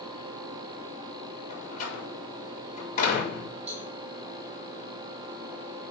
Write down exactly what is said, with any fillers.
(no speech)